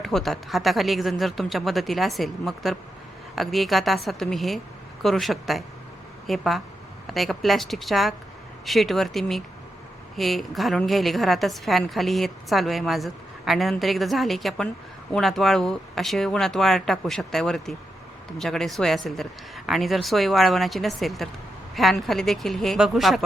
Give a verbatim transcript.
होतात. हाताखाली एकजण जर तुमच्या मदतीला असेल मग तर अगदी एका तासात तुम्ही हे करू शकताय. हे पहा, आता एका प्लॅस्टिकच्या शीटवरती मी हे घालून घ्यायले. घरातच फॅनखाली हे चालू आहे माझं. आणि नंतर एकदा झाले की आपण उन्हात वाळवू, असे उन्हात वाळत टाकू शकताय वरती तुमच्याकडे सोय असेल तर. आणि जर सोय वाळवण्याची नसेल तर फॅनखाली देखील हे बघू शकता.